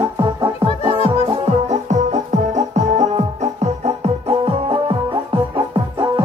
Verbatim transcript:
(no speech)